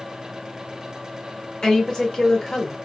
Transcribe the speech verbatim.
Any particular colour?